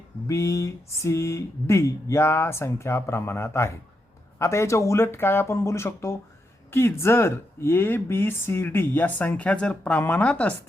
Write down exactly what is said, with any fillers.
B C D या संख्या प्रमाणात आहेत. आता याच्या उलट काय आपण बोलू शकतो की जर ए बी सी डी या संख्या जर प्रमाणात असतील